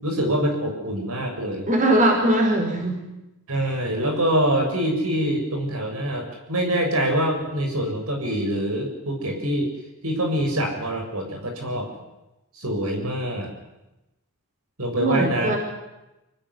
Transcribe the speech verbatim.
รู้สึกว่ามันอบอุ่นมากเลย น่ารักมาก ใช่ แล้วก็ที่ ที่ตรงแถวนั้นน่ะ ไม่แน่ใจว่าในส่วนของกระบี่หรือภูเก็ตที่ ที่เขามีสระมรกตอะก็ชอบ สวยมาก ลงไปว่ายน้ำ